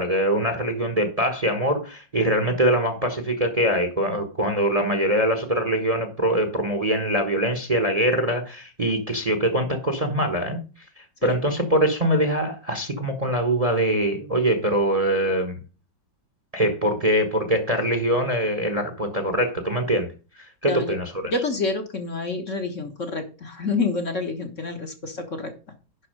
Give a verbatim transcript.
que es una religión de paz y amor y realmente de la más pacífica que hay, cu- cuando la mayoría de las otras religiones pro- eh, promovían la violencia, la guerra y qué sé yo, qué cuantas cosas malas, ¿eh? Pero Sí. entonces por eso me deja así como con la duda de, oye, pero eh, eh, ¿por qué, por qué esta religión eh, es la respuesta correcta? ¿Tú me entiendes? ¿Qué tú Claro, yo, opinas sobre yo eso? considero que no hay religión correcta. Ninguna religión tiene la respuesta correcta.